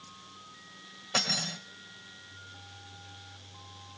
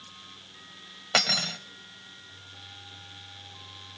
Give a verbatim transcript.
(no speech)